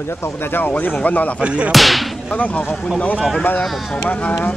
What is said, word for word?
จะตกแต่จะออกวันนี้ผมก็นอนหลับฝันดีครับผมก็ต้องขอขอบคุณน้องสองคนมากนะครับผมขอบคุณมากครับ